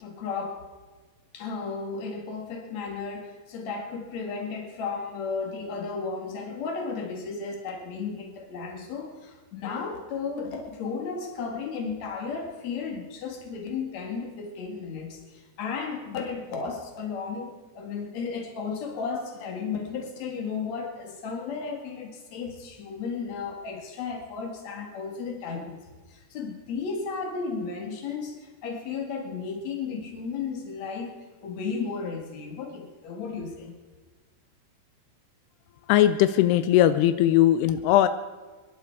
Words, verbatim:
a crop uh, in a perfect manner, so that could prevent it from uh, the other worms and whatever the diseases that may hit the plant. So now the, the drone is covering entire field just within ten to fifteen minutes. And but it costs a long, I mean, it, it also costs very much, but still, you know what? Somewhere I feel it saves human uh, extra efforts and also the time. So these are the inventions I feel that making the human's life way more easy. What do you, what do you say? I definitely agree to you in all